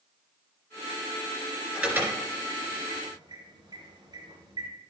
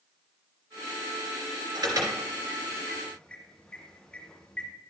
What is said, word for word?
(no speech)